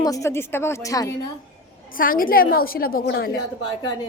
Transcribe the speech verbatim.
मस्त दिसतं बघा, छान. सांगितलंय मावशीला बघून आल्या.